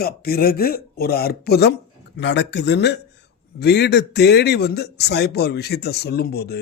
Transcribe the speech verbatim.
பிறகு ஒரு அற்புதம் நடக்குதுன்னு வீடு தேடி வந்து சாய்ப்பா ஒரு விஷயத்த சொல்லும்போது